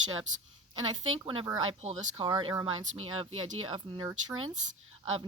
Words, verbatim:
relationships. And I think whenever I pull this card, it reminds me of the idea of nurturance, of